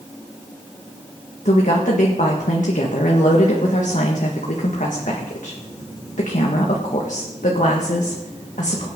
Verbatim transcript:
So we got the big biplane together and loaded it with our scientifically compressed baggage. The camera, of course, the glasses, a supply